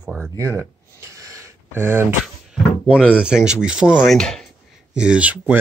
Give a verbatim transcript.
fired unit. And one of the things we find is when